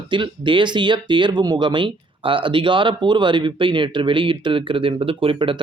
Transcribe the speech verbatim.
தேசிய தேர்வு முகமை அதிகாரப்பூர்வ அறிவிப்பை நேற்று வெளியிட்டிருக்கிறது என்பது குறிப்பிடத்தக்கது.